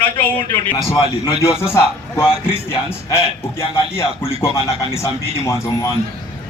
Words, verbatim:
Unajua huyu ndio ni na swali. Unajua sasa kwa Christians eh, ukiangalia kulikuwa na kanisa mbili mwanzo mwanzo.